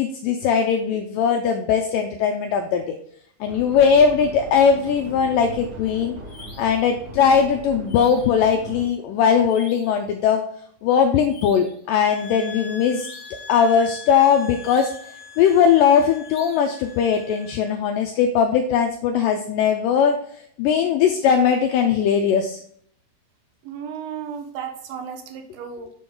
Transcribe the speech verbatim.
It's decided we were the best entertainment of the day. And you waved at everyone like a queen. And I tried to bow politely while holding onto the wobbling pole. And then we missed our stop because we were laughing too much to pay attention. Honestly, public transport has never been this dramatic and hilarious. Mm, that's honestly true.